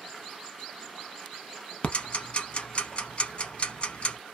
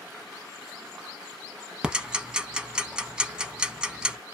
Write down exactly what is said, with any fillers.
(no speech)